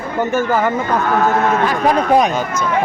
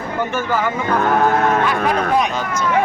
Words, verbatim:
পঞ্চাশ বাহান্ন পাঁচ পঞ্চাশ। আচ্ছা